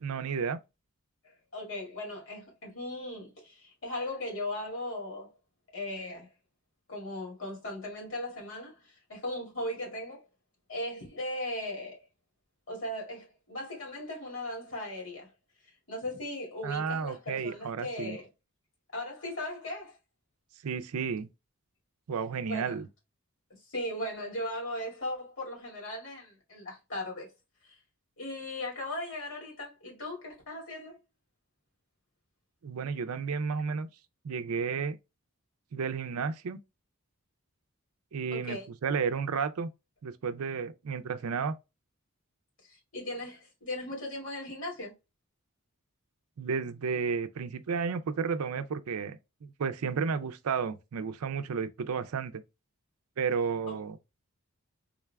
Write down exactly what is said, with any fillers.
No, ni idea. Ok, bueno, es, es un- es algo que yo hago eh, como constantemente a la semana. Es como un hobby que tengo. Es de, o sea, es, básicamente es una danza aérea. No sé si ubicas Ah, las ok, personas ahora sí. que... Ahora sí sabes qué es. Sí, sí. Wow, Bueno, genial. sí, bueno, yo hago eso por lo general en, en las tardes. Y acabo de llegar ahorita. ¿Y tú qué estás haciendo? Bueno, yo también más o menos llegué del gimnasio y Ok. me puse a leer un rato después de, mientras cenaba. ¿Y tienes, tienes mucho tiempo en el gimnasio? Desde principio de año fue que retomé porque pues siempre me ha gustado, me gusta mucho, lo disfruto bastante, pero